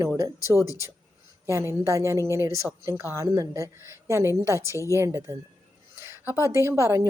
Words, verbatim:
എന്നോട് ചോദിച്ചു, ഞാൻ എന്താ ഞാൻ ഇങ്ങനെ ഒരു സ്വപ്നം കാണുന്നുണ്ട്, ഞാൻ എന്താ ചെയ്യേണ്ടതെന്ന്. അപ്പോൾ അദ്ദേഹം പറഞ്ഞു,